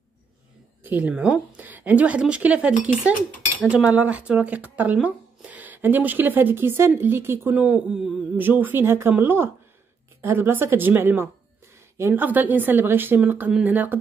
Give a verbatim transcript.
كيلمعوا. عندي واحد المشكله في هذا الكيسان، انتما لاحظتوا راه كيقطر الماء. عندي مشكله في هذا الكيسان اللي كيكونوا مجوفين هكا من اللور، هاد البلاصه كتجمع الماء. يعني الافضل الانسان اللي بغى يشري من من هنا